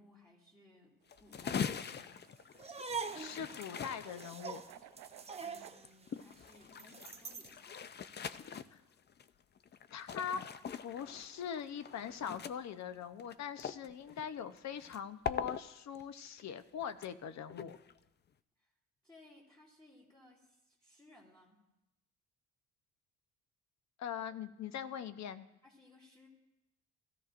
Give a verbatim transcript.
还是古代？是古代的人物。他不是一本小说里的人物，但是应该有非常多书写过这个人物。这他是一个诗人吗？呃，你你再问一遍。他是一个诗。